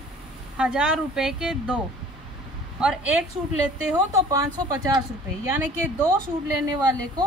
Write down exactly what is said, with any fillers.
हजार रुपए के दो, और एक सूट लेते हो तो पाँच सौ पचास रुपये, यानी कि दो सूट लेने वाले को